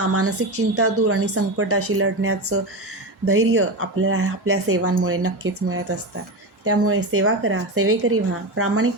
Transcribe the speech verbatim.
मानसिक चिंता दूर आणि संकटाशी लढण्याचं धैर्य आपल्याला आपल्या सेवांमुळे नक्कीच मिळत असतं. त्यामुळे सेवा करा, सेवेकरी व्हा, प्रामाणिक